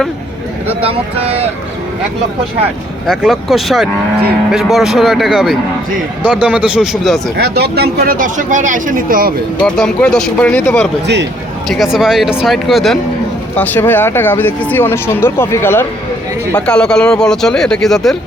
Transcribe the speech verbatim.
এটার দাম হচ্ছে এক লক্ষ ষাট। এক লক্ষ ষাট, বেশ বড় সড়ো একটা গাভী। দরদামে তো সুযোগ সুবিধা আছে? হ্যাঁ, দরদাম করে দর্শক ভাইরা এসে নিতে হবে। দরদাম করে দর্শক ভাইরা নিতে পারবে? জি ঠিক আছে ভাই, এটা সাইড করে দেন। পাশে ভাই আরেকটা গাভী দেখতেছি, অনেক সুন্দর কফি কালার বা কালো কালারও বলা চলে। এটা কি জাতের?